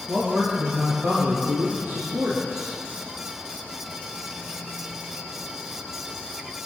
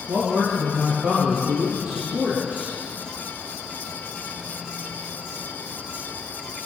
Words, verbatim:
What work was not done was to support it.